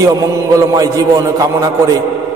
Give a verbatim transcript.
মঙ্গলময় জীবন কামনা করে